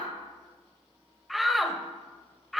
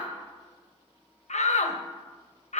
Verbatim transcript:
(no speech)